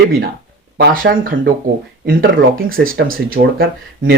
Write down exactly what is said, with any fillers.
के बिना पाषाण खंडों को इंटरलॉकिंग सिस्टम से जोड़कर